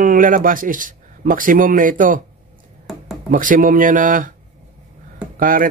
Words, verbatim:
Ang lalabas is maximum na ito. Maximum niya na current